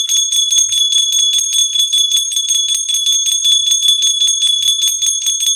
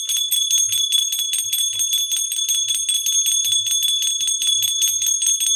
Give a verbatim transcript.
(no speech)